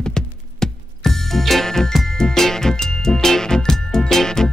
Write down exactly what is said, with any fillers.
(no speech)